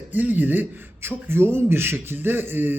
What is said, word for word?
ilgili çok yoğun bir şekilde